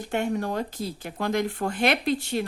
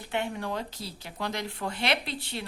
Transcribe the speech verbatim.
terminou aqui, que é quando ele for repetir